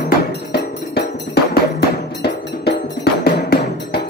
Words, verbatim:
(no speech)